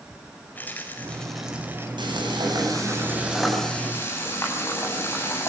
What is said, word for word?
(no speech)